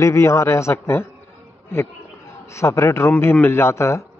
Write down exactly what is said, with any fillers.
भी यहाँ रह सकते हैं। एक सेपरेट रूम भी मिल जाता है।